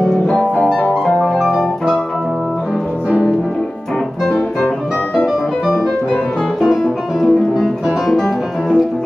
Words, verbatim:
(no speech)